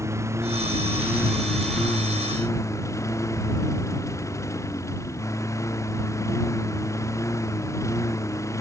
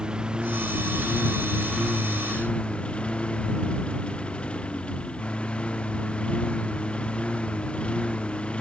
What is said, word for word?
(no speech)